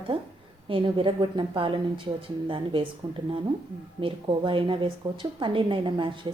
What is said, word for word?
నేను విరగొట్టిన పాల నుంచి వచ్చిన దాన్ని వేసుకుంటున్నాను. మీరు కోవా అయినా వేసుకోవచ్చు, పన్నీర్నైనా మ్యాష్ చేసి